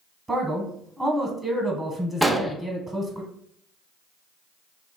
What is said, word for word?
Fargo, almost irritable from desire to get a close grip